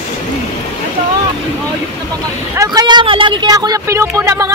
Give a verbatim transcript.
Ito, oh, yung na mga... Ay, kaya nga, lagi kaya ako yung pinupo ng mga